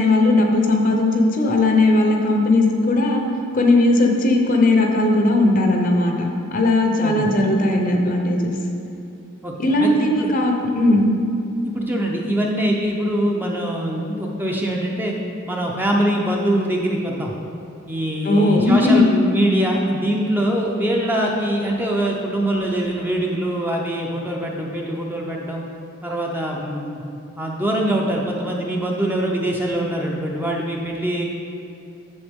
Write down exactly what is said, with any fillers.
వాళ్ళు డబ్బులు సంపాదించవచ్చు. అలానే వాళ్ళ కంపెనీస్ కూడా కొన్ని వ్యూస్ వచ్చి కొనే రకాలు కూడా ఉంటారన్నమాట. అలా చాలా ఓకే. జరుగుతాయండి అడ్వాంటేజెస్. ఓకే. అయితే ఇలాంటివి కా హ్మ్. ఇప్పుడు చూడండి ఇవన్నీ అయితే ఇప్పుడు మనం ఒక్క విషయం ఏంటంటే మనం ఫ్యామిలీ బంధువుల దగ్గరికి వద్దాం. ఈ ఓహ్! సోషల్ మీడియా దీంట్లో వీళ్ళకి అంటే ఒక కుటుంబంలో జరిగిన వేడుకలు అవి ఫోటోలు పెట్టడం, పెళ్లి ఫోటోలు పెట్టడం, తర్వాత హ్మ్, ఆహ్, దూరంగా ఉంటారు. కొంతమంది మీ బంధువులు ఎవరో విదేశాల్లో ఉన్నారనుకోండి. వాళ్ళు మీ పెళ్లి